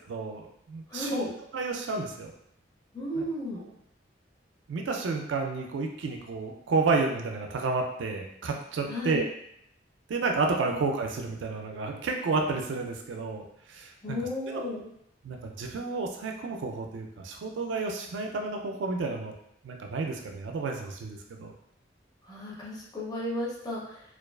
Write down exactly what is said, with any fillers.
ど、はい。紹介をしちゃうんですよ。うーはい。ん。見た瞬間にこう一気にこう購買欲みたいなのが高まって買っちゃっはい。て、で、なんか後から後悔するみたいなのが結構あったりするんですけど、おなんかそういうの、お。なんか自分を抑え込む方法というか、衝動買いをしないための方法みたいなの、なんかないですかね？アドバイス欲しいんですけど。ああ、かしこまりました。